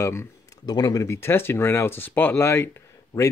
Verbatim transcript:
Um, the one I'm going to be testing right now, it's a Spotlight